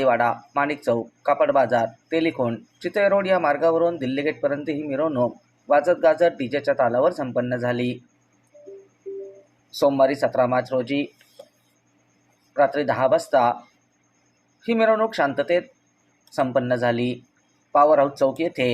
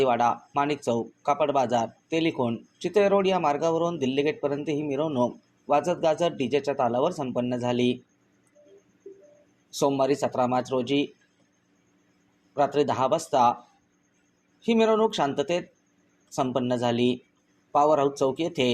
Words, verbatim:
वाडा, माणिक चौक, कापड बाजार, तेलिखोन, चितळे रोड या मार्गावरून दिल्ली गेटपर्यंत ही मिरवणूक वाजत गाजत डीजेच्या तालावर संपन्न झाली। सोमवारी सतरा मार्च रोजी रात्री दहा वाजता ही मिरवणूक शांततेत संपन्न झाली। पॉवर हाऊस चौक येथे